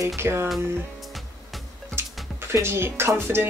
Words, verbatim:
like um, pretty confident